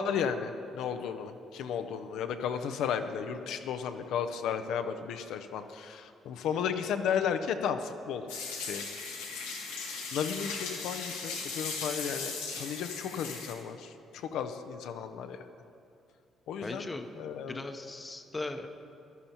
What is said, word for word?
yani ne olduğunu, kim olduğunu ya da Galatasaray bile, yurt dışında olsam bile Galatasaray, Fenerbahçe, Beşiktaş falan. Bu formaları giysem derler ki tamam futbol şey. Navi'nin şeyi falan giysem, Şoför'ün falan yani tanıyacak çok az insan var. Çok az insan anlar yani. O yüzden... Bence o e, biraz da